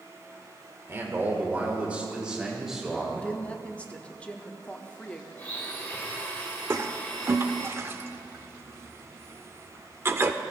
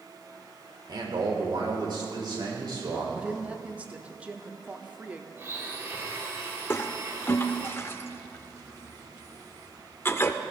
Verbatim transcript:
And all the while that Slid sang his song. But in that instant, Jim had fought free again.